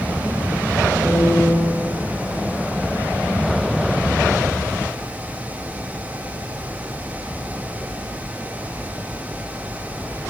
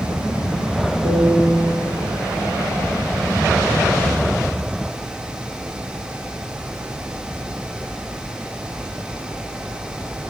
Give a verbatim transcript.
(no speech)